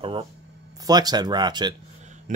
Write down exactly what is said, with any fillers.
a flex head ratchet.